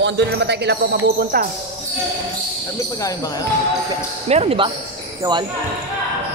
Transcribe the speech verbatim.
Andun na naman tayo kila po mapupunta. May pagkain ba kayo? Meron di ba? Yawal?